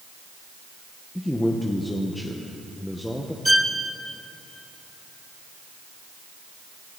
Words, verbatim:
He went to his own chair, and as often